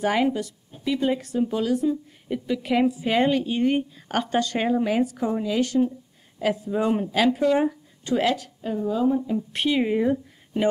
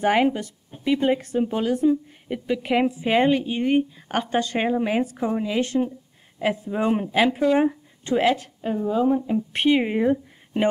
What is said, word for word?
designed with biblical symbolism, it became fairly easy after Charlemagne's coronation as Roman emperor to add a Roman imperial